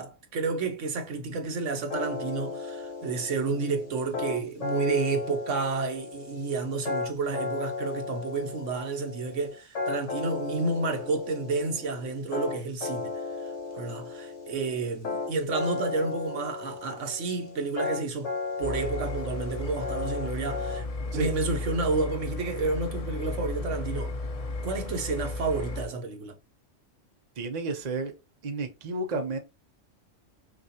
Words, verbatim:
creo que, que esa crítica que se le hace a Tarantino de ser un director que muy de época y, y guiándose mucho por las épocas, creo que está un poco infundada en el sentido de que Tarantino mismo marcó tendencias dentro de lo que es el cine, ¿verdad? Eh, y entrando a tallar un poco más a, a, así, películas que se hizo por épocas puntualmente como Bastardos sin Gloria, sí. me, me surgió una duda, pues me dijiste que era una de tus películas favoritas de Tarantino. ¿Cuál es tu escena favorita de esa película? Tiene que ser inequívocamente